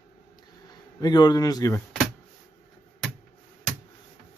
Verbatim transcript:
Ve gördüğünüz gibi